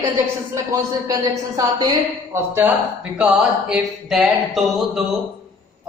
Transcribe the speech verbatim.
Conjunctions में कौन से कंजक्शंस आते हैं? Of the, because, if, that, दो, दो